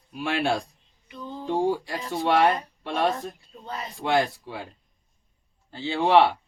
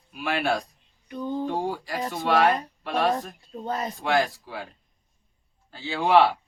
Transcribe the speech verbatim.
Minus two x Y plus Y square. ये हुआ